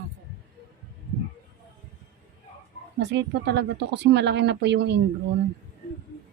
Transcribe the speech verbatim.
Masakit po talaga to kasi malaki na po yung ingrown.